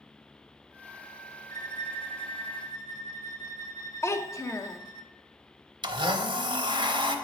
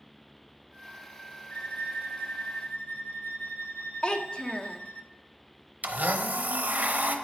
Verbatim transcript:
Echo.